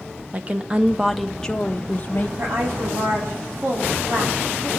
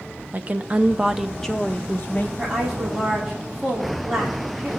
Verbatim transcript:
like an unbodied joy whose make her eyes were large, full, black,